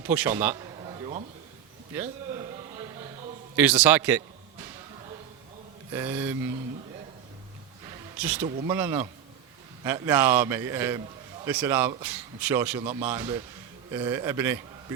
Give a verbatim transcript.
Push on that. You want? Yeah. Who's the sidekick? Um, just a woman, I know. Uh, no, mate. Um, listen, I'm, I'm sure she'll not mind, but uh, Ebony.